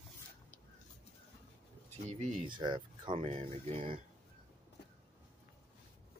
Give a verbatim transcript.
T Vs have come in again.